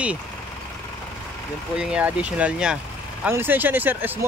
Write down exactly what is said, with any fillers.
Yun po yung additional niya. Ang lisensya ni Sir is